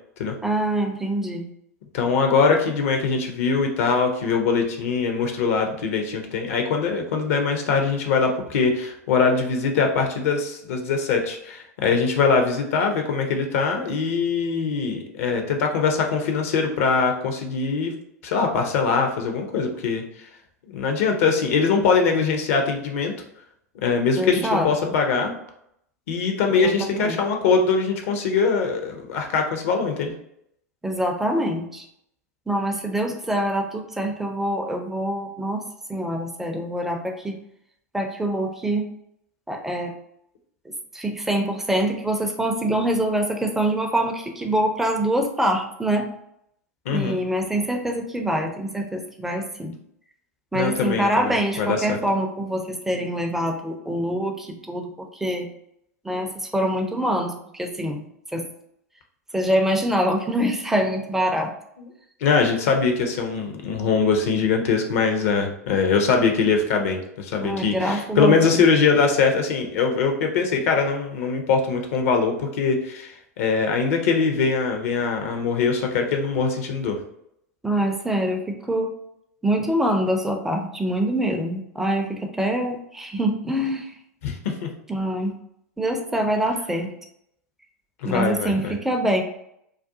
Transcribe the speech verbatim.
entendeu? Ah, entendi. Então agora que de manhã que a gente viu e tal, que viu o boletim, aí mostrou lá direitinho o que tem. Aí quando, é- quando der mais tarde a gente vai lá, porque o horário de visita é a partir das, das dezessete. Aí a gente vai lá visitar, ver como é que ele tá e é, tentar conversar com o financeiro para conseguir, sei lá, parcelar, fazer alguma coisa, porque não adianta, assim, eles não podem negligenciar atendimento, é, mesmo que a gente não possa Exato, pagar, e também a gente tem que achar um exatamente. acordo onde a gente consiga arcar com esse valor, entende? Exatamente. Não, mas se Deus quiser vai dar tudo certo, eu vou, eu vou, nossa senhora, sério, eu vou orar para que, para que o Luke é, fique cem por cento e que vocês consigam resolver essa questão de uma forma que fique boa para as duas partes, né? E, Uhum. mas tenho certeza que vai, tenho certeza que vai sim. Não, Mas eu assim, também, eu também. parabéns de Vai dar qualquer certo. forma por vocês terem levado o look e tudo, porque, né, vocês foram muito humanos, porque assim, vocês, vocês já imaginavam que não ia sair muito barato. Não, a gente sabia que ia ser um, um rombo assim gigantesco, mas é, é, eu sabia que ele ia ficar bem. Eu sabia Ai, que graças pelo a menos a Deus. cirurgia dá certo. Assim, eu, eu, eu pensei, cara, não, não me importo muito com o valor, porque é, ainda que ele venha, venha a morrer, eu só quero que ele não morra sentindo dor. Ai, sério, eu fico muito humano da sua parte, muito mesmo. Ai, eu fico até. Ai, Deus quiser vai dar certo. Mas Vai, vai, assim, vai. fica bem.